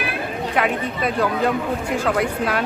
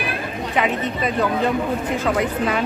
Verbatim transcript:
চারিদিকটা জমজম করছে, সবাই স্নান